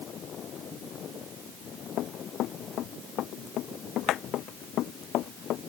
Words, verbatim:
(no speech)